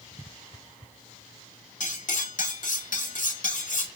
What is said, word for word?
(no speech)